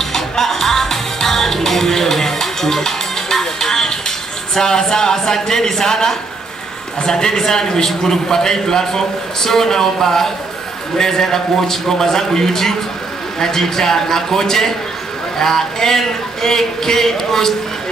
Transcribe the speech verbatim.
Sawa sawa, asanteni sana. Asanteni sana, nimeshukuru kupata hii platform. So naomba mnaweza enda kuwatch ngoma zangu YouTube. Najiita Nakoche. N A K O